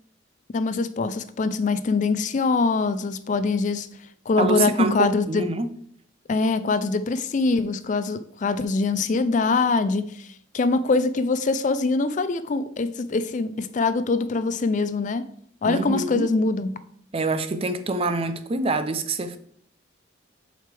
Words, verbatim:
dar umas respostas que podem ser mais tendenciosas, podem às vezes colaborar com Alucinar um quadros pouquinho, de, né? é, quadros depressivos, quadros, quadros de ansiedade, que é uma coisa que você sozinho não faria com esse, esse estrago todo para você mesmo, né? Olha como as coisas Uhum. mudam. É, eu acho que tem que tomar muito cuidado. Isso que você